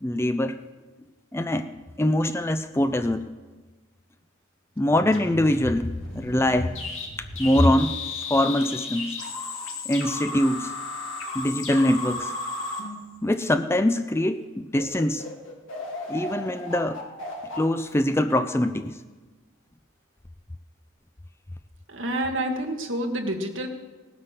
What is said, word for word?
labor, and uh, emotional support as well. Modern individuals rely more on formal systems, institutes, digital networks, which sometimes create distance even in the close physical proximities. And I think so the digital